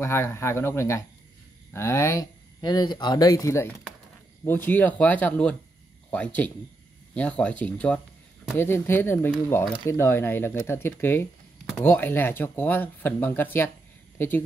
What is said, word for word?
hai hai con ốc này ngay. Đấy, thế nên ở đây thì lại bố trí là khóa chặt luôn, khỏi chỉnh nhá, khỏi chỉnh chót. Thế nên thế nên mình mới bảo là cái đời này là người ta thiết kế gọi là cho có phần băng cassette. Thế chứ